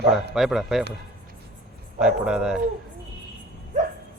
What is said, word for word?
பயப்பட பயப்பட பயப்பட பயப்படாத